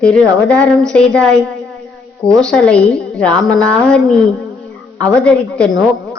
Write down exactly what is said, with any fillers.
திரு அவதாரம் செய்தாய். கோசலை ராமனாக நீ அவதரித்த நோக்கம்